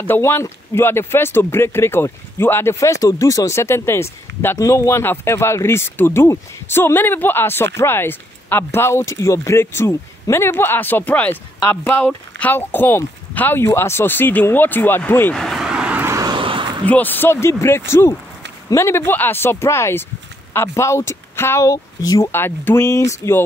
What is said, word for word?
The one, you are the first to break record. You are the first to do some certain things that no one have ever risked to do. So many people are surprised about your breakthrough. Many people are surprised about how come, how you are succeeding, what you are doing. Your sudden breakthrough. Many people are surprised about how you are doing your